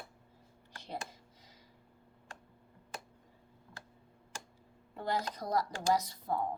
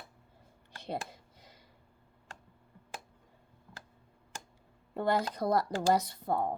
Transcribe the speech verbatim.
Shit. The rest collect, the rest fall.